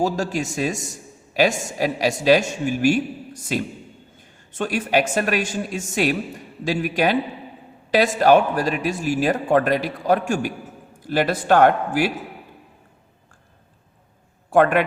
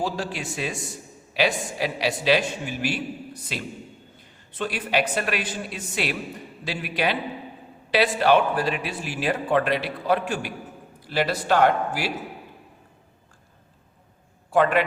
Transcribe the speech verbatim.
both the cases s and s dash will be same. So if acceleration is same, then we can test out whether it is linear, quadratic or cubic. Let us start with quadratic